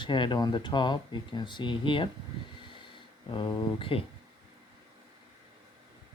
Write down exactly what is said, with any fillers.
head on the top, you can see here. Okay,